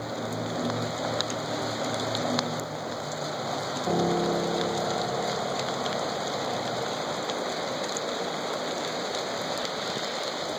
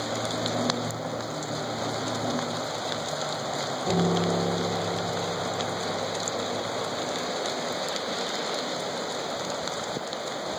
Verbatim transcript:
(no speech)